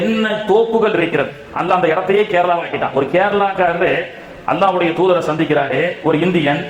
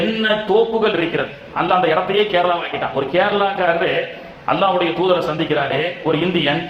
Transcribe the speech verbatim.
என்ன தோப்புகள் இருக்கிறது. அல்ல அந்த இடத்தையே கேரளாவாக்கிட்டான். ஒரு கேரளாக்காரரு அல்லாஹ்வுடைய தூதரை சந்திக்கிறாரு. ஒரு இந்தியன்